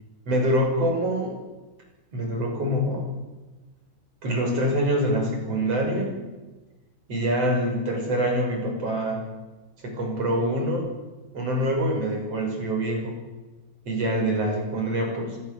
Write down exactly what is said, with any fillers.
Me duró como me duró como, pues, los tres años de la secundaria, y ya al tercer año mi papá se compró uno, uno nuevo y me dejó el suyo viejo. Y ya el de la secundaria, pues